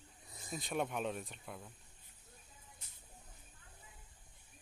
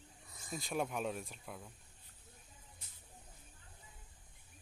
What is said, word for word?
ইনশাল্লাহ ভালো রেজাল্ট পাবেন।